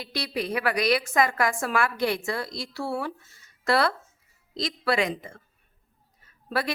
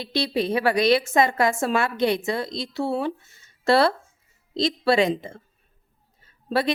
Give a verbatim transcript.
Tip आहे, हे बघा एकसारखं असं माप घ्यायचं इथून तर इथपर्यंत. बघित